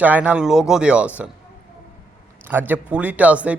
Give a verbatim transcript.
চায়নার লোগো দেওয়া আছে। আর যে পুলিটা আছে এই